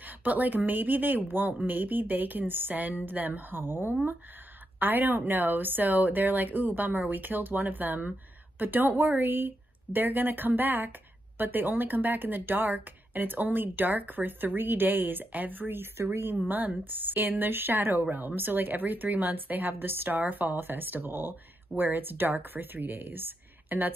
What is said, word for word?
But like, maybe they won't, maybe they can send them home. I don't know. So they're like, ooh, bummer, we killed one of them, but don't worry, they're gonna come back, but they only come back in the dark, and it's only dark for three days every three months in the Shadow Realm. So like every three months they have the Starfall Festival where it's dark for three days. And that's